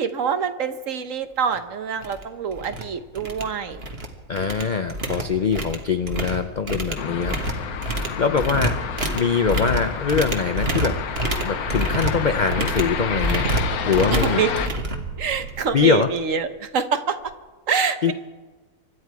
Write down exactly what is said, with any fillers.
เพราะว่ามันเป็นซีรีส์ต่อเนื่อง เราต้องรู้อดีตด้วย อา พอซีรีส์ของจริงนะครับ ต้องเป็นแบบนี้ครับ แล้วแบบว่า มีแบบว่าเรื่องไหนไหมที่แบบ แบบถึงขั้นต้องไปอ่านหนังสือ ต้องอะไรอย่างเงี้ย หรือว่าไม่มี? เขามี มีเหรอ? มีเยอะ จริง